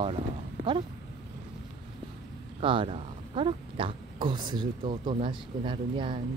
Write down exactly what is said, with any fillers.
カラカラカラカラ抱っこするとおとなしくなるにゃん。